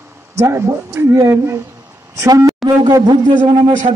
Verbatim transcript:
সৈন্য নৌকায় ভোট দিয়ে যেমন আমরা